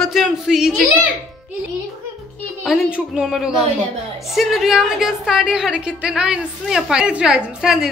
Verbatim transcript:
Atıyorum suyu iyice. Annem çok normal olan böyle bu. Böyle. Şimdi Rüya'nın gösterdiği hareketlerin aynısını yapar. Evet Rüya'cığım sen de